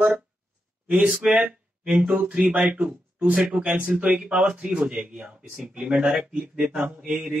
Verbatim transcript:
A square into three by two, to से to cancel तो ए की पावर थ्री हो जाएगी। यहाँ पे सिंपली मैं डायरेक्ट लिख देता हूँ ए